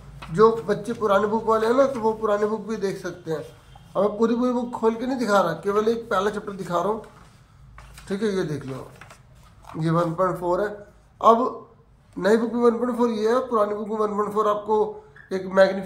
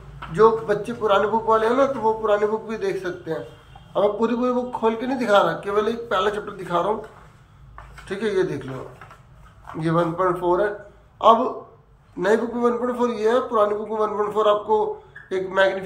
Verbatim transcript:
जो बच्चे पुरानी बुक वाले हैं ना, तो वो पुरानी बुक भी देख सकते हैं। अब मैं पूरी पूरी बुक खोल के नहीं दिखा रहा, केवल एक पहला चैप्टर दिखा रहा हूँ, ठीक है। ये देख लो, ये वन पॉइंट फोर है। अब नई बुक में वन पॉइंट फोर ये है, पुरानी बुक में वन पॉइंट फोर आपको एक मैग्नीफाइंग